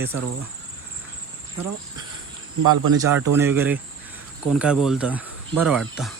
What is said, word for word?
हे सर्व तर बालपणीच्या आठवणी वगैरे कोण काय बोलतं बरं वाटतं.